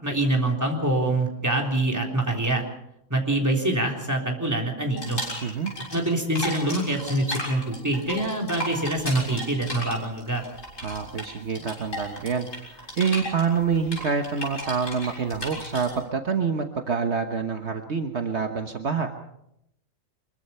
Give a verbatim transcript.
Mainam ang kangkong, gabi at makahiya. Matibay sila sa tag-ulan at anino. Mhm. At mabilis din silang lumaki at sumipsip ng tubig, kaya bagay sila sa makitid at mababang lugar. Ah, okey sige, tatandaan ko 'yan. Eh, paano mahihikayat ang mga tao na makilahok sa pagtatanim at pag-aalaga ng hardin panlaban sa baha?